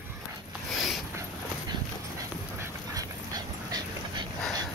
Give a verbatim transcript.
(no speech)